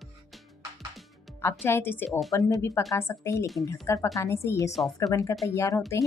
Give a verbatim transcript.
आप चाहे तो इसे ओवन में भी पका सकते हैं, लेकिन ढककर पकाने से ये सॉफ्ट बनकर तैयार होते हैं।